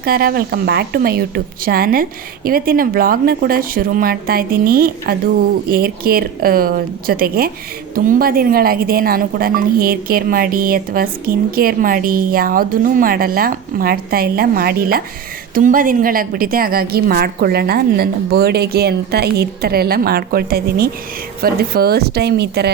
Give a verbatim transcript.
ನಮಸ್ಕಾರ, welcome back to my YouTube channel. ಇವತ್ತಿನ ವ್ಲಾಗ್ನ ಕೂಡ ಶುರು ಮಾಡ್ತಾ ಇದ್ದೀನಿ. ಅದು ಹೇರ್ ಕೇರ್ ಜೊತೆಗೆ ತುಂಬ ದಿನಗಳಾಗಿದೆ ನಾನು ಕೂಡ ನಾನು ಹೇರ್ ಕೇರ್ ಮಾಡಿ ಅಥವಾ ಸ್ಕಿನ್ ಕೇರ್ ಮಾಡಿ ಯಾವುದೂ ಮಾಡಲ್ಲ ಮಾಡ್ತಾ ಇಲ್ಲ ಮಾಡಿಲ್ಲ ತುಂಬ ದಿನಗಳಾಗ್ಬಿಟ್ಟಿದೆ. ಹಾಗಾಗಿ ಮಾಡ್ಕೊಳ್ಳೋಣ ನನ್ನ ಬರ್ಡೇಗೆ ಅಂತ ಈ ಥರ ಎಲ್ಲ ಮಾಡ್ಕೊಳ್ತಾ ಇದ್ದೀನಿ. ಫಾರ್ ದಿ ಫಸ್ಟ್ ಟೈಮ್ ಈ ಥರ